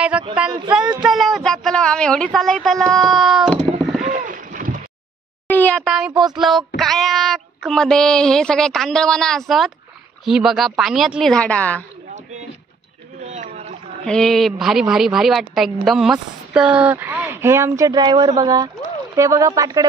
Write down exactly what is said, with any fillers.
चलतलो जातलो आम्ही होडी चालयतलो। आता आम्ही पोचलो कायाक मध्ये। हे सगळे कांदळवाना असत। ही बघा पाण्यातली झाडा। हे भारी भारी भारी वाटतं एकदम मस्त। हे आमचे ड्रायव्हर बघा, ते बघा पाटकडे